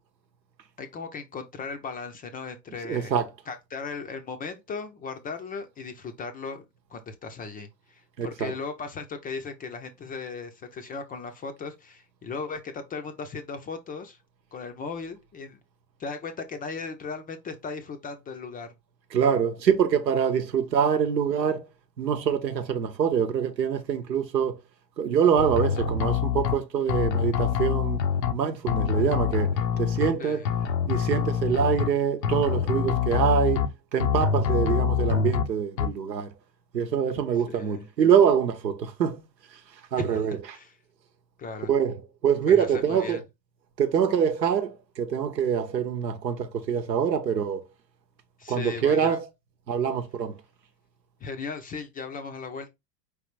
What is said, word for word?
Hay como que encontrar el balance, ¿no? Entre Exacto, captar el, el momento, guardarlo y disfrutarlo cuando estás allí. Porque exacto. luego pasa esto que dicen que la gente se, se obsesiona con las fotos y luego ves que está todo el mundo haciendo fotos con el móvil y te das cuenta que nadie realmente está disfrutando el lugar. Claro, sí, porque para disfrutar el lugar no solo tienes que hacer una foto, yo creo que tienes que incluso, yo lo hago a veces, como es un poco esto de meditación, mindfulness le llama, que te sientes Sí, y sientes el aire, todos los ruidos que hay, te empapas de, digamos, del ambiente de- del lugar. Y eso, eso me gusta mucho. sí, Y luego hago una foto, al revés. claro. Pues, pues Hay que mira, te hacerlo tengo que, bien. te tengo que dejar, que tengo que hacer unas cuantas cosillas ahora, pero cuando Sí, bueno, quieras, hablamos pronto. genial, sí, ya hablamos a la vuelta.